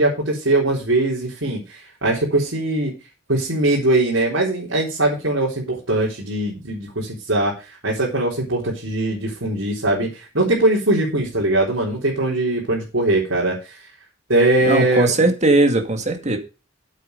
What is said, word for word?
acontecer algumas vezes, enfim. Aí fica com esse, com esse medo aí, né? Mas a gente sabe que é um negócio importante de, de, de conscientizar, a gente sabe que é um negócio importante de difundir, sabe? Não tem pra onde fugir com isso, tá ligado, mano? Não tem pra onde, pra onde correr, cara. Não, com É, certeza, com certeza.